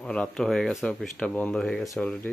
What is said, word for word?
রাত্র হয়ে গেছে, অফিসটা বন্ধ হয়ে গেছে অলরেডি।